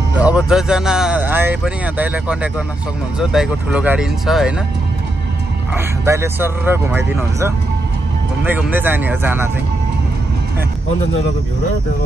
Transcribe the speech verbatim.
अब जसजना आए पनि यहाँ दाइलाई कन्ट्याक्ट गर्न सक्नुहुन्छ। दाइको ठुलो गाडी पनि छ होइन, दाइले सरर घुमाइदिनुहुन्छ। घुम्दै घुम्दै जाने हो जाना चाहिँ कञ्चनजङ्घाको भ्यू र